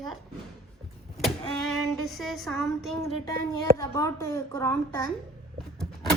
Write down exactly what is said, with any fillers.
here. And this is something written here about uh, Crompton.